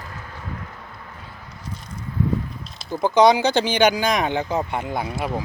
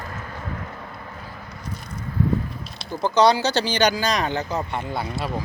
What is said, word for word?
อุปกรณ์ก็จะมีด้านหน้าแล้วก็ผ่านหลังครับผม